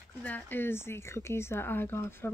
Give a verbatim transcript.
That is the cookies that I got from